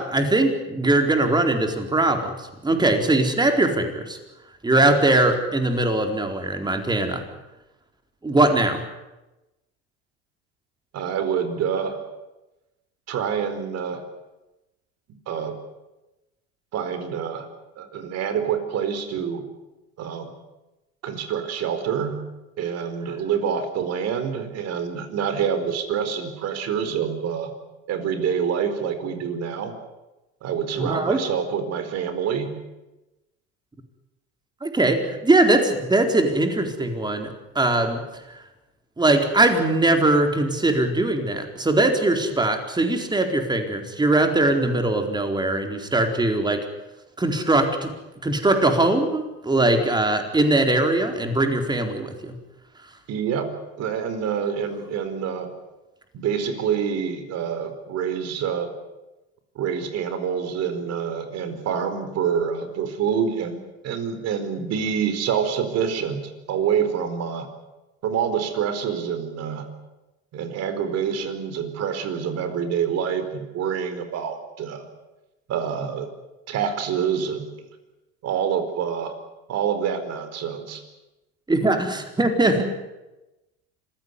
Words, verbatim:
I think you're going to run into some problems. Okay, so you snap your fingers. You're out there in the middle of nowhere in Montana. What now? I would uh, try and uh, uh, find uh, an adequate place to uh, construct shelter and live off the land and not have the stress and pressures of uh, everyday life like we do now. I would surround right. myself with my family. Okay, yeah, that's that's an interesting one. Um, like, I've never considered doing that. So that's your spot. So you snap your fingers. You're out there in the middle of nowhere, and you start to like construct construct a home, like uh, in that area, and bring your family with you. Yep, and uh, and and uh, basically uh, raise uh, raise animals and uh, and farm for uh, for food and and and be self-sufficient, away from uh, from all the stresses and uh, and aggravations and pressures of everyday life, and worrying about uh, uh, taxes and all of uh, all of that nonsense. Yeah.